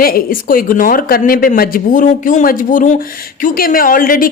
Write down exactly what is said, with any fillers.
मैं इसको इग्नोर करने पे मजबूर हूँ। क्यों मजबूर हूँ? क्योंकि मैं ऑलरेडी